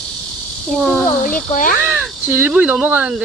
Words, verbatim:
유튜브 올릴 거야? 지금 일 분이 넘어가는데